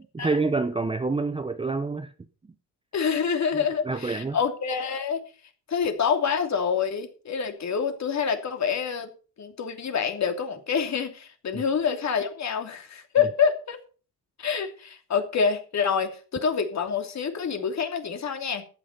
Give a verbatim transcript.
Thầy cũng rảnh, có mấy hôm mình học ở chỗ làm luôn mà. Học ở đó. Ô kê, thế thì tốt quá rồi. Ý là, kiểu, tui thấy là có vẻ, ơ, ừm, tui với bạn đều có một cái định Ừm. hướng, ơ, khá là giống nhau. Ừm. Ô kê, rồi, tui có việc bận một xíu, có gì bữa khác nói chuyện sau nha.